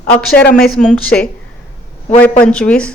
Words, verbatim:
अक्षय रमेश मुंगशे, वय पंचवीस,